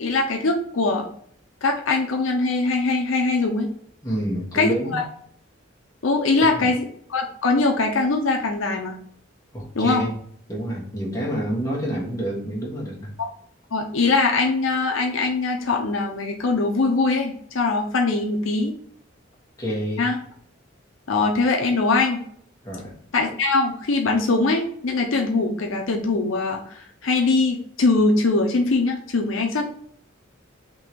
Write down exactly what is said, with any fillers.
Ý là cái thước của các anh công nhân hay hay hay hay hay dùng ấy. Ừ, cũng cách đúng. Là, ừ, ý là cái có, có nhiều cái càng rút ra càng dài mà. Ok, đúng không? Đúng rồi, nhiều cái mà không nói thế nào cũng được, miễn đúng là được. Rồi, ý là anh anh anh chọn mấy cái câu đố vui vui ấy cho nó funny một tí. Ok. Ha? Rồi, thế vậy em đố anh. Rồi. Tại sao khi bắn súng ấy, những cái tuyển thủ, kể cả tuyển thủ uh, hay đi trừ trừ ở trên phim nhá, trừ mấy anh sắt